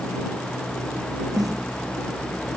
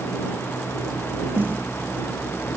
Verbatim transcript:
(no speech)